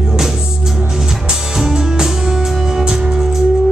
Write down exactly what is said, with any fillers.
(no speech)